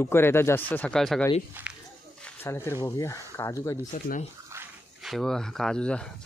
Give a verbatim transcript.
लवकर येतात जास्त सकाळ सकाळी. चला तर बघूया. काजू काय दिसत नाही. हे बघ काजूचा